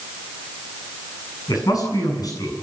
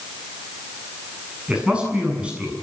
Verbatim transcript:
It must be understood